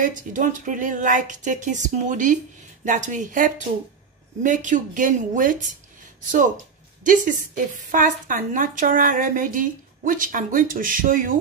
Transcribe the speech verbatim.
you don't really like taking smoothie that will help to make you gain weight. So this is a fast and natural remedy which I'm going to show you.